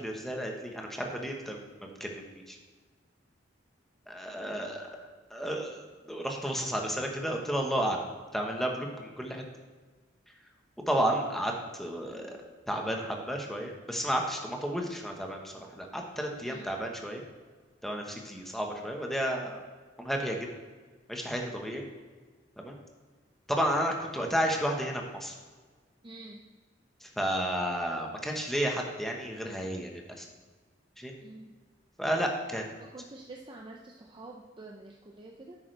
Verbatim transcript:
رساله قالت لي انا مش عارفه ليه انت ما بتكلمنيش. آه، آه، رحت بصص على الرساله كده قلت لها الله اعلم، تعمل لها بلوك من كل حته. وطبعا قعدت آه، تعبان حبه شويه، بس ما قعدتش ما طولتش وانا تعبان بصراحه، لا قعدت ثلاث ايام تعبان شويه، لو نفسيتي صعبه شويه، بعدها ام هابي جدا عشت حياتي طبيعي. تمام. طبعا انا كنت وقتها عايش لوحدي هنا في مصر، مم. فما كانش ليا حد يعني غيرها هي للاسف. ماشي. مم. فلا كان ما كنتش لسه عملت صحاب من الكلية كده؟